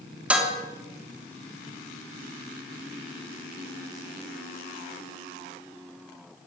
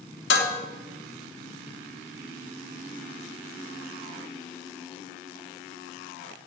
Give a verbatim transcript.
(no speech)